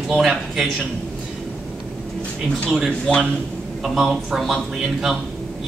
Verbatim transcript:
loan application included one amount for a monthly income.